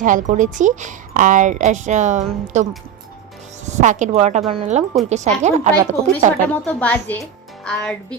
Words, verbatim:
ঝাল করেছি। আর তো শাকের বড়াটা বানালাম, কুলকে শাকের আর বাঁধাকপির তরকারি মতো বাজে। আর